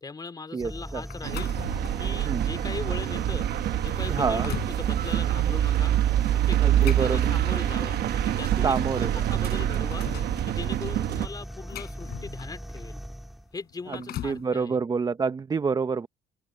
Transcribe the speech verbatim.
त्यामुळे माझा येस, सल्ला हाच नक्की. राहील, की हं. जे काही वळण येतं, जे काही बदल हां. घडतो, त्या बदलाला घाबरू नका. ते अगदी घडतील त्याला बरोबर. सामोरे जावा. त्यातून एक सामोरे असा जा. बदल घडवा, की जेणेकरून तुम्हाला पूर्ण सृष्टी ध्यानात ठेवेल. हेच जीवनाचं अगदी सार्थ आहे. बरोबर बोललात. अगदी बरोबर.